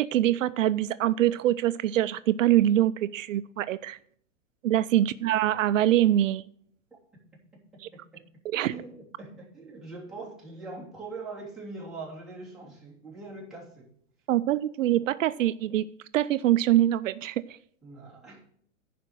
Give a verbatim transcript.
Que des fois, tu abuses un peu trop, tu vois ce que je veux dire? Genre, tu es pas le lion que tu crois être. Là, c'est dur à avaler, mais Je pense qu'il y a un problème avec ce miroir, je vais le changer ou bien le casser. Oh, pas du tout, il est pas cassé, il est tout à fait fonctionnel, en fait. Ah.